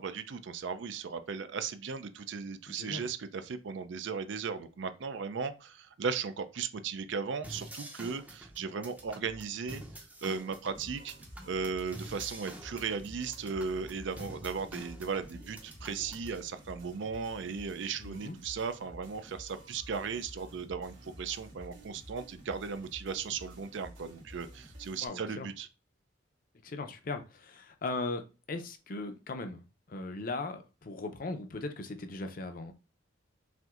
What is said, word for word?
Pas du tout, ton cerveau, il se rappelle assez bien de tous tes tous ces Génial. gestes que tu as fait pendant des heures et des heures. Donc maintenant, vraiment, là, je suis encore plus motivé qu'avant, surtout que j'ai vraiment organisé, heu, ma pratique, heu, de façon à être plus réaliste, heu et d'avoir d'avoir des des voilà, des buts précis à certains moments et heu, échelonner Mmh. tout ça, enfin vraiment faire ça plus carré, histoire de d'avoir une progression vraiment constante et de garder la motivation sur le long terme, quoi. Donc heu, c'est aussi Waouh, ça le excellent. but. Excellent, superbe. Heu, est-ce que quand même, heu, là, pour reprendre ou peut-être que c'était déjà fait avant,